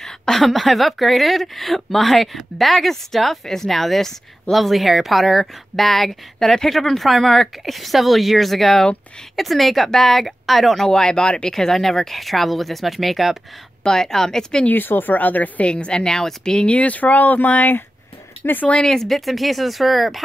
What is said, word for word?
Um, I've upgraded. My bag of stuff is now this lovely Harry Potter bag that I picked up in Primark several years ago. It's a makeup bag. I don't know why I bought it because I never travel with this much makeup, but um, it's been useful for other things, and now it's being used for all of my miscellaneous bits and pieces for